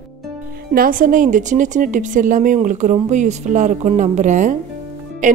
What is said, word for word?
நான் சொன்ன இந்த சின்ன சின்ன டிப்ஸ் எல்லாமே உங்களுக்கு ரொம்ப யூஸ்ஃபுல்லாக இருக்கும்னு நம்புகிறேன்.